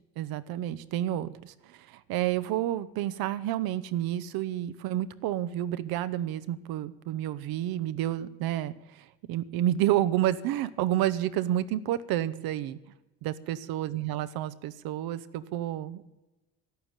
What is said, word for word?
exatamente, tem outros. É, eu vou pensar realmente nisso e foi muito bom, viu? Obrigada mesmo por, por me ouvir, me deu, né, e, e me deu algumas, algumas dicas muito importantes aí das pessoas em relação às pessoas que eu vou.